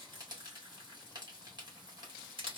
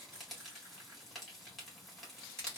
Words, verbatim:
(no speech)